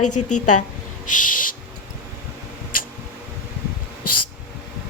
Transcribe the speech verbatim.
Si tita. Shh. Shh.